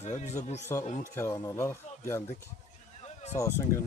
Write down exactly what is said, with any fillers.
Biz de Bursa Umut Kervanı olarak geldik. Sağ olsun gönül